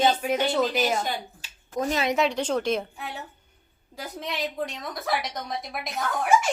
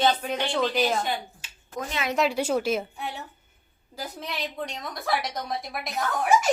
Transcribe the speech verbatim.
ਆਪਣੇ ਤੋਂ ਛੋਟੇ ਆ, ਉਹ ਨਿਆਣੇ ਤੁਹਾਡੇ ਤੋਂ ਛੋਟੇ ਆ। ਹੈਲੋ ਦਸਵੀਂ ਵਾਲੀ ਕੁੜੀਆਂ ਮੈਂ ਸਾਡੇ ਤੋਂ ਉਮਰ ਚ ਵੱਡੇ ਹੋਣ।